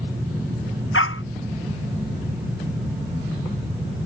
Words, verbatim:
(no speech)